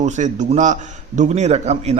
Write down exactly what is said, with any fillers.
उसे दुगना दुगनी रकम इनाम